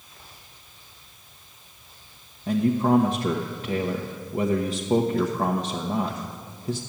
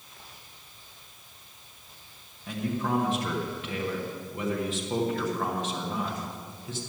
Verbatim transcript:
And you promised her, Taylor, whether you spoke your promise or not. His